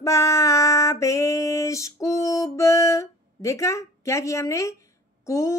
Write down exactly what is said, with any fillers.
बा पेश कूब, देखा क्या किया हमने, कूब